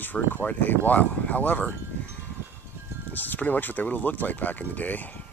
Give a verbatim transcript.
for quite a while. However, this is pretty much what they would have looked like back in the day.